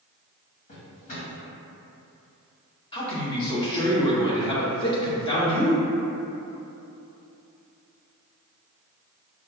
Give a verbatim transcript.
How can you be so sure you are going to have a fit confound you?